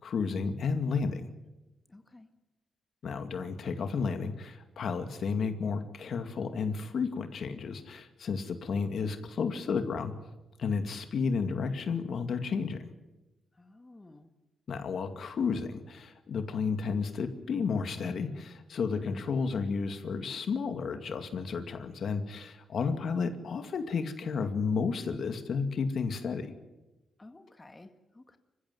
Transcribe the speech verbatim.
cruising, and landing. Okay. Now, during takeoff and landing, pilots they make more careful and frequent changes since the plane is close to the ground and its speed and direction, well, they're changing. Oh. Now, while cruising, the plane tends to be more steady, so the controls are used for smaller adjustments or turns, and autopilot often takes care of most of this to keep things steady. Okay. Okay.